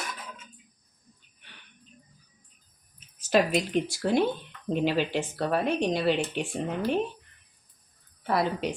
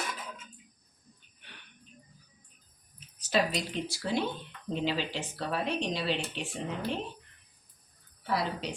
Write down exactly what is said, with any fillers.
Stove వెలిగించుకొని గిన్నె పెట్టేసుకోవాలి. గిన్నె వేడెక్కేసిందండి. తాలింపు